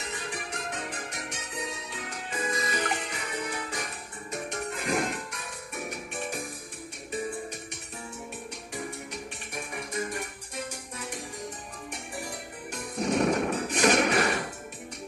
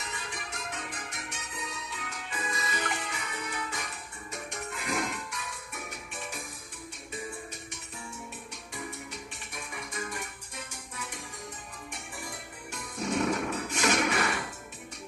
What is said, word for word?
(no speech)